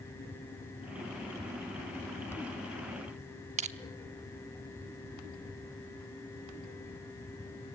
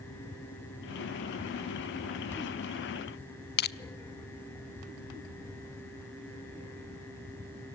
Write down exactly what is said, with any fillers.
(no speech)